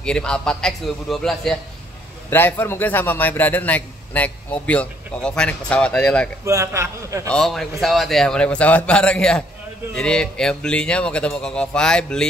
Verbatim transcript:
Kirim Alphard X dua ribu dua belas ya. Driver mungkin sama my brother naik naik mobil. Kok Kofai naik pesawat aja lah. Oh, naik pesawat ya, naik pesawat bareng ya. Aduh. Jadi yang belinya mau ketemu Kok Kofai, beli